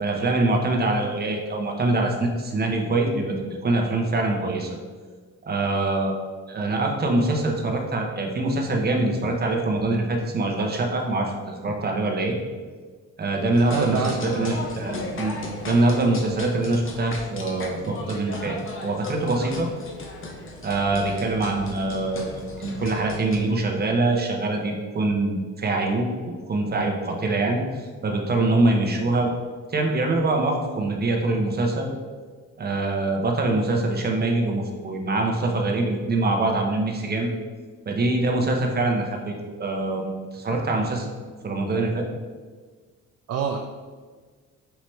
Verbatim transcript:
فالافلام المعتمده على الروايات او معتمده على سينا- السيناريو كويس بيبقى بتكون افلام فعلا كويسه. آه انا اكتر مسلسل اتفرجت على يعني في مسلسل جامد اتفرجت عليه في رمضان اللي فات اسمه اشغال شقه، ما اعرفش انت اتفرجت عليه ولا ايه. آه ده من افضل سمعت عنه المسلسلات اللي انا اه. شفتها مم. ده من افضل المسلسلات اللي انا شفتها في في رمضان اللي فات. هو فكرته بسيطه. آه بيتكلم عن آه ان كل حلقتين بيجيبوا شغاله، الشغاله دي بتكون فيها عيوب، بتكون فيها عيوب قاتله يعني، فبيضطروا ان هم يمشوها. بتعمل- بيعملوا بقى مواقف كوميديه طول المسلسل. آه بطل المسلسل هشام ماجد ومص- ومعاه مصطفى غريب، الاثنين مع بعض عاملين ميكس جامد. فدي ده مسلسل فعلا انا حبيته. آه اتفرجت على مسلسل في رمضان اللي فات. اه